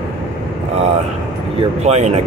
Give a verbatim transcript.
uh, you're playing a